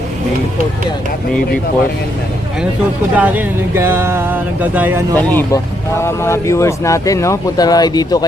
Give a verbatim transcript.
May report yan. May report. Ang source ko dati, nagdadaya ano, uh, mga viewers natin, no? Punta na kayo dito.